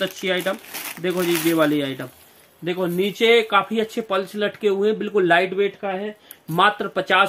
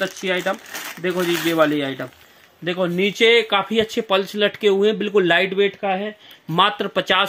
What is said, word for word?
अच्छी आइटम। देखो जी ये वाली आइटम देखो, नीचे काफी अच्छे पल्स लटके हुए हैं, बिल्कुल लाइट वेट का है, मात्र पचास